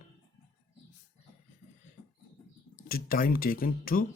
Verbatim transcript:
the time taken to